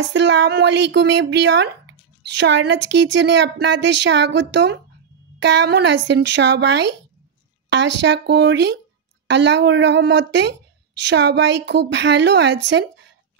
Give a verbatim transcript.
আসসালামু আলাইকুম এভরিওয়ান, স্বর্ণাজ কিচেনে আপনাদের স্বাগতম। কেমন আছেন সবাই? আশা করি আল্লাহর রহমতে সবাই খুব ভালো আছেন।